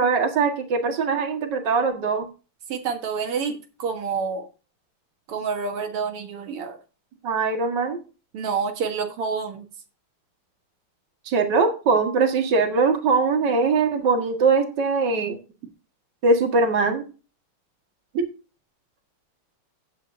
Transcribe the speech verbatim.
O sea, que qué personajes han interpretado a los dos. Sí, tanto Benedict como, como Robert Downey junior Iron Man. No, Sherlock Holmes. Sherlock Holmes, pero si Sherlock Holmes es el bonito este de, de Superman.